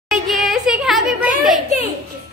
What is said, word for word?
Sing happy birthday.